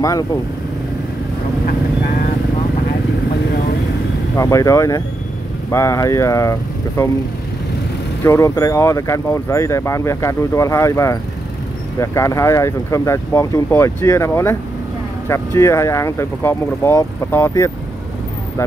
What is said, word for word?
Má cô bảy rồi nè ba hay cái tôm cho rôm tây o từ can bồn giấy để bán về can đuôi đuôi hai ba về can hai hay phần khâm đại bong chun poi chia nè bọn đấy chặt chia hay ăn từประกอบmột bò to tiết